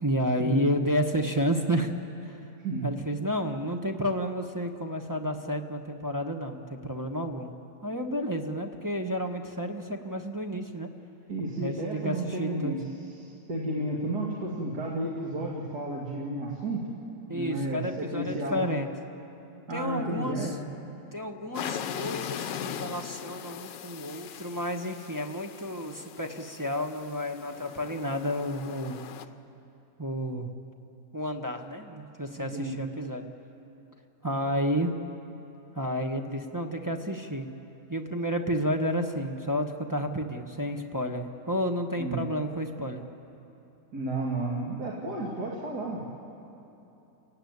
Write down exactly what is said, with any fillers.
E aí eu dei essa chance, né? Aí ele fez, não, não tem problema você começar da sétima temporada, não, não tem problema algum. Aí eu, beleza, né? Porque geralmente série você começa do início, né? Isso, aí você tem que assistir tudo. Segmento, não, tipo assim, cada episódio fala de um assunto. Isso, cada episódio é diferente. Tem ah, algumas. Tem algumas coisas que se relacionam um com o outro, mas enfim, é muito superficial, não vai não atrapalhar em nada o, o, o andar, né? Se você assistir o episódio. Aí, aí ele disse, não, tem que assistir. E o primeiro episódio era assim, só vou contar rapidinho, sem spoiler. Ou oh, não tem problema com spoiler? Não, não. É, pode, pode falar.